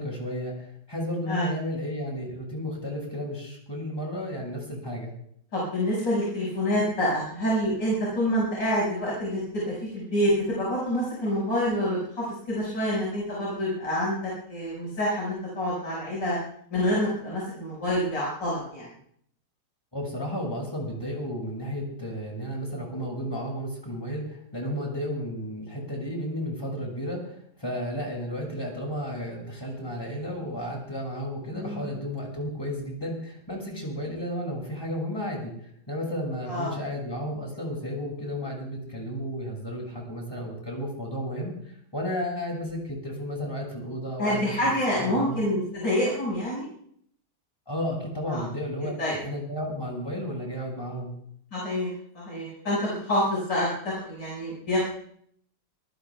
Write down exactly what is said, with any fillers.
شوية، حاسس برضه إن إحنا آه. نعمل إيه يعني روتين مختلف كده مش كل مرّة يعني نفس الحاجة. طب بالنسبة للتليفونات بقى، هل أنت طول ما أنت قاعد الوقت اللي بتبقى فيه في البيت، بتبقى برضه ماسك الموبايل والّا بتحافظ كده شوية إنك أنت برضه يبقى عندك مساحة إن أنت تقعد مع العيلة من غير ما تبقى ماسك الموبايل بيعطّلك يعني؟ هو بصراحة هُم أصلًا بيتضايقوا من ناحية إن أنا مثلًا أكون موجود معاهم وماسك الموبايل، لإن هُم اتضايقوا من الحتّة دي منّي من فترة كبيرة، فلأ أنا دلوقتي لأ طالما دخلت مع العيلة وقعدت بقى معاهم وكده، باحاول أدّيهم وقتهم كويس جدًا، ما امسكش موبايل إلا طبعًا لو في حاجة مهمة عادي، إنّما مثلًا ما أكونش آه. قاعد معاهم أصلًا وسايبهم كده وهُم قاعدين بيتكلموا ويهزروا ويضحكوا مثلًا أو بيتكلموا في موضوع مهم، وأنا قاعد ماسك التليفون مثلًا وقاعد في الأوضة أو قاعد هذه مثلًا ماسك حاجة الموبايل. ممكن تضايقهم يعني؟ آه أكيد طبعًا آه، بيتضايقوا، اللي هو بيتضايقوا. أنا جاي أقعد مع الموبايل والّا جاي أقعد معاهم؟ صحيح، صحيح. فأنت بتحافظ بقى بتاخ يعني بياخ